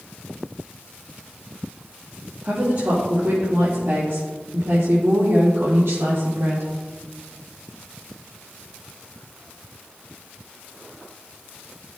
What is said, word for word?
Cover the top with whipped whites of eggs and place a raw yolk on each slice of bread.